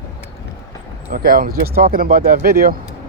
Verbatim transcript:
Okay, I was just talking about that video